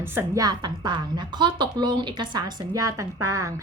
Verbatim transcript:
สัญญาต่างๆนะข้อตกลงเอกสารสัญญาต่าง